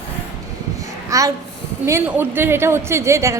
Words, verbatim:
আর main উদ্দেশ্য এটা হচ্ছে যে দেখা